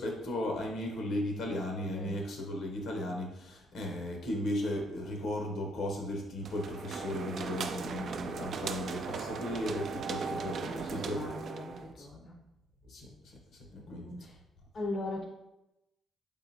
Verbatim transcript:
rispetto ai miei colleghi italiani, ai miei ex colleghi italiani, eh, che invece ricordo cose del tipo il professore mi sì, sì, sì, quindi. Allora